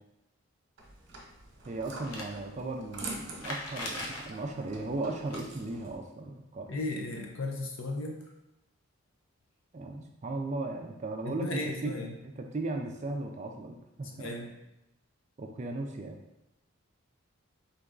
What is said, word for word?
هي اصلا يعني يعتبر من اشهر من اشهر ايه، هو اشهر اسم ليها اصلا القرن. ايه قارة استراليا؟ يعني سبحان الله، يعني انت انا بقول لك اسمها انت ايه اسمها بتيجي ايه؟ انت بتيجي عند السهل وتعطلك. اسمها ايه؟ اوقيانوسيا.